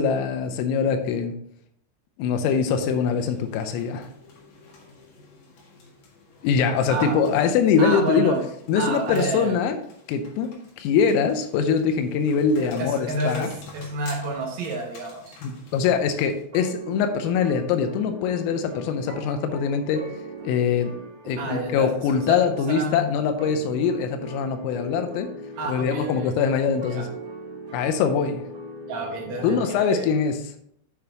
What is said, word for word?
La señora que, no sé, hizo así una vez en tu casa y ya. Y ya, o sea, ah, tipo, a ese nivel ah, yo te bueno, digo, no es ah, una persona eh, que tú quieras, pues yo te dije en qué nivel de amor es, está. Es, es una conocida, digamos. O sea, es que es una persona aleatoria, tú no puedes ver a esa persona, esa persona está prácticamente eh, eh, ah, como que ocultada a tu vista, no la puedes oír, esa persona no puede hablarte, ah, pero digamos bien, como que está desmayada, entonces ya. A eso voy. Ya, bien, tú no sabes quién es.